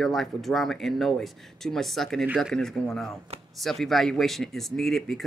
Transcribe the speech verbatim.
your life with drama and noise. Too much sucking and ducking is going on. Self-evaluation is needed because